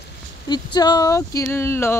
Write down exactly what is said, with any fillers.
이쪽 길로